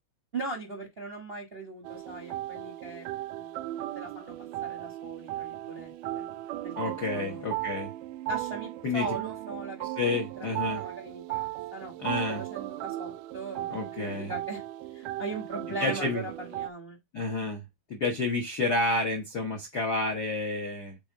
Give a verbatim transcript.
No, dico perché non ho mai creduto, sai, a quelli che se la fanno passare da soli, tra virgolette, nel Okay, senso okay. lasciami Quindi ti solo, sola, che sto lì sì, tranquilla, ah-ah. magari mi passa, no, se stai Ah. facendo casotto Okay. significa che hai un Ti problema, piace vi allora parliamone. ah-ah, ti piace viscerare, insomma, scavare